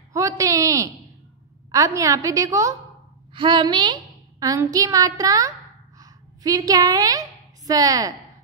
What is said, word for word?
होते हैं। अब यहाँ पे देखो, ह में अंग की मात्रा, फिर क्या है स,